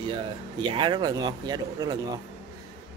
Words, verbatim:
Giá rất là ngon, giá đỗ rất là ngon.